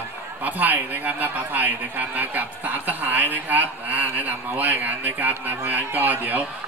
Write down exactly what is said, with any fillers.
ป๋าไผ่นะครับนะป๋าไผ่นะครับนะกับสามสหายนะครับอ่าแนะนำมาว่าอย่างนั้นนะครับนะเพราะฉะนั้นก็เดี๋ยว